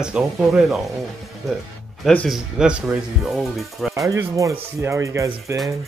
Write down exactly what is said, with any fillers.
Go for it all. That's just, that's crazy. Holy crap. I just want to see how you guys been.